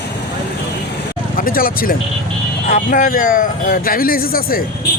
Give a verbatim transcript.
আপনি চালাচ্ছিলেন? আপনার ড্রাইভিং লাইসেন্স আছে?